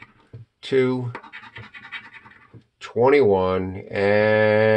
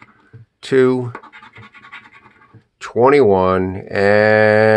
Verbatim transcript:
two, twenty-one, and